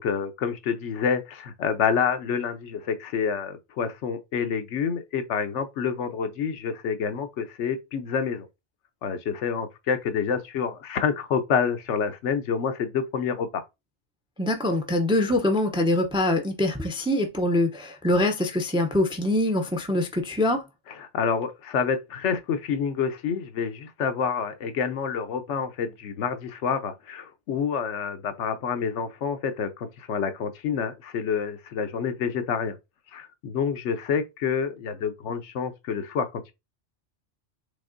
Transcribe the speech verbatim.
Heu, comme je te disais, heu, bah, là, le lundi, je sais que c'est, heu, poisson et légumes et par exemple, le vendredi, je sais également que c'est pizza maison. Voilà, je sais en tout cas que déjà sur cinq repas sur la semaine, j'ai au moins ces deux premiers repas. D'accord, donc tu as deux jours vraiment où tu as des repas, heu, hyper précis et pour le le reste, est-ce que c'est un peu au feeling, en fonction de ce que tu as? Alors, ça va être presque au feeling aussi. Je vais juste avoir également le repas, en fait, du mardi soir où, heu, bah, par rapport à mes enfants, en fait, heu, quand ils sont à la cantine, c'est le c'est la journée végétarien. Donc je sais qu'il y a de grandes chances que le soir, quand ils